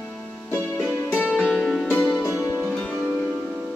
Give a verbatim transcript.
(no speech)